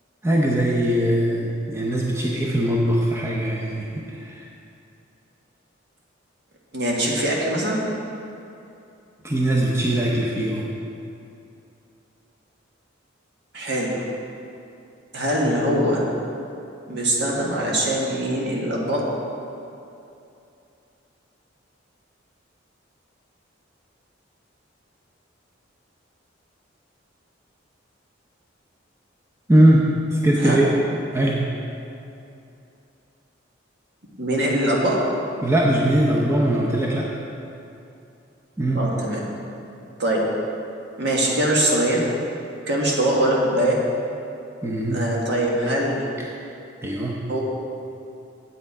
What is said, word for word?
حاجة زي يعني الناس بتشيل ايه في المطبخ في حاجة يعني. يعني تشيل فيه اكل مثلا. في ناس بتشيل أكل فيه اه. حلو. هل هو بيستخدم علشان ينقل الاطباق؟ امم سكت ليه؟ أيوة. بينقل الاطباق. لا مش بين الأطباق، ما أنا قلت لك لأ. امم اه تمام. طيب ماشي كده، مش صينية، كده مش طبق ولا كوباية. امم آه طيب هل أيوه. هو